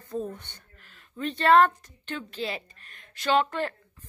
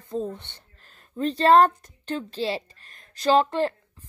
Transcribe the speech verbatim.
Force. We got to get chocolate